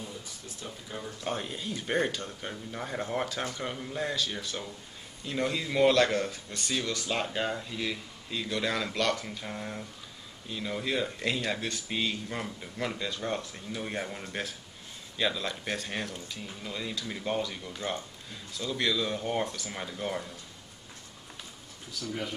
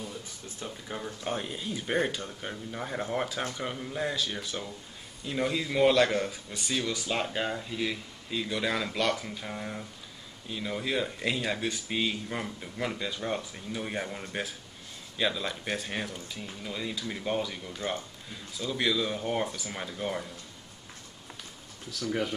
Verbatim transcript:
It's, it's tough to cover. Oh yeah, he's very tough to cover. You know, I had a hard time covering him last year. So, you know, he's more like a receiver slot guy. He he can go down and block sometimes. You know, he and he got good speed. He run run the best routes, and you know he got one of the best. He got the like the best hands on the team. You know, there ain't too many balls he go drop. Mm-hmm. So it'll be a little hard for somebody to guard him. Some guys.